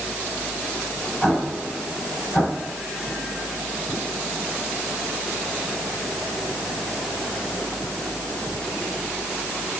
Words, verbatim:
(no speech)